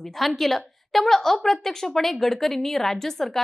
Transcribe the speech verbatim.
विधान केलं. त्यामुळे अप्रत्यक्षपणे गडकरींनी राज्य सरकार